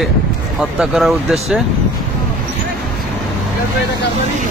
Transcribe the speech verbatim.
হত্যা করার উদ্দেশ্যে।